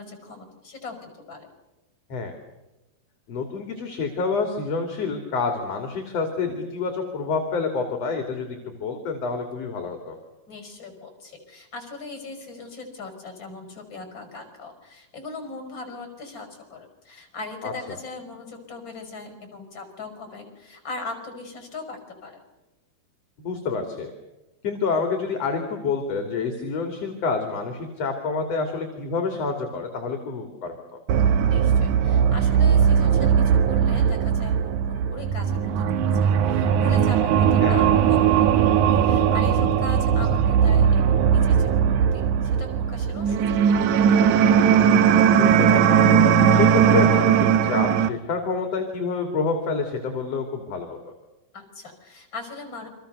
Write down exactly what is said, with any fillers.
যে ক্ষমতা সেটাও কিন্তু বাড়ে। হ্যাঁ, নতুন কিছু শেখা বা সৃজনশীল কাজ মানসিক স্বাস্থ্যের ইতিবাচক প্রভাব ফেলে কতটা, এটা যদি একটু বলতেন তাহলে খুবই ভালো হতো। নিশ্চয়ই বলছি। আসলে এই যে সৃজনশীল চর্চা যেমন ছবি আঁকা, গান গাওয়া এগুলো মন ভালো রাখতে সাহায্য করে। আর এতে আচ্ছা। দেখা যায় মনোযোগটাও বেড়ে যায় এবং চাপটাও কমে। আর আত্মবিশ্বাসটাও বাড়তে পারে। বুঝতে পারছি। কিন্তু আমাকে যদি আরেকটু বলতেন যে এই সৃজনশীল কাজ মানসিক চাপ কমাতে আসলে কিভাবে সাহায্য করে তাহলে খুব উপকার হতো। নিশ্চয়ই। আসলে সৃজনশীল কিছু করলে দেখা যায় মন পুরোপুরি কাজের মধ্যে ঢুকে যায়। ফলে চাপের মাত্রাটা কম অনুভব হয়। আর এসব কাজ আনন্দ দেয় এবং নিজের যে অনুভূতি সেটা প্রকাশেরও সুযোগ করে দেয়। সেক্ষেত্রে মানসিক চাপ শেখার ক্ষমতায় কিভাবে প্রভাব ফেলে সেটা বললেও খুব ভালো হতো। আচ্ছা। আসলে মান